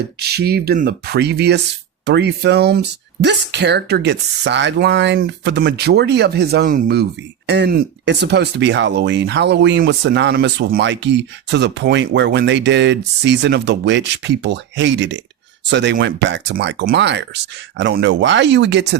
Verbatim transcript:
achieved in the previous three films, this character gets sidelined for the majority of his own movie. And it's supposed to be Halloween. Halloween was synonymous with Mikey to the point where when they did Season of the Witch, people hated it. So they went back to Michael Myers. I don't know why you would get to